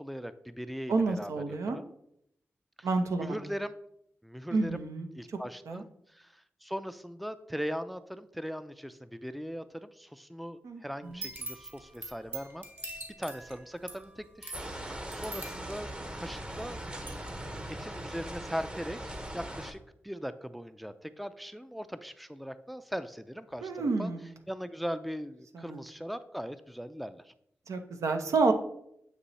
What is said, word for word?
Sulayarak biberiyeyle O nasıl beraber oluyor? yaparım. Mantolamak. Mühürlerim, Hı hı. mühürlerim ilk Çok güzel. başta. Sonrasında tereyağını atarım. Tereyağının içerisine biberiyeyi atarım. Sosunu Hı herhangi bir hı. şekilde sos vs. vermem. bir tane sarımsak atarım tek diş. Sonrasında kaşıkla etin üzerine serperek yaklaşık bir dakika boyunca tekrar pişiririm. Orta pişmiş olarak da servis ederim karşı tarafa. Hımm. Yanına güzel bir Güzel. kırmızı şarap gayet güzel ilerler. Çok güzel. Son